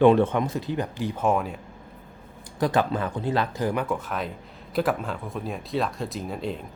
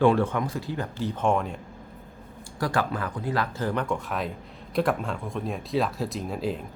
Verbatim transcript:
หลงเหลือความรู้สึกที่แบบดีพอเนี่ยก็กลับมาหาคนที่รักเธอมากกว่าใครก็กลับมาหาคนคนนี้ที่รักเธอจริงนั่นเอง